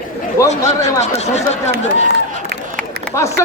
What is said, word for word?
आपल्या संसद के अंदर पाच